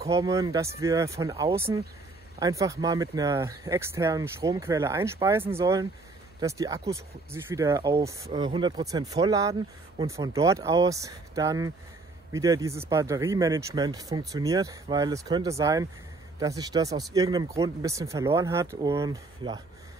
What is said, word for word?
kommen, dass wir von außen einfach mal mit einer externen Stromquelle einspeisen sollen, dass die Akkus sich wieder auf hundert Prozent vollladen und von dort aus dann wieder dieses Batteriemanagement funktioniert, weil es könnte sein, dass sich das aus irgendeinem Grund ein bisschen verloren hat und ja,